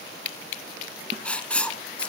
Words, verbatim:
(no speech)